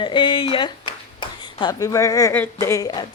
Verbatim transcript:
Iya. Happy birthday, Ate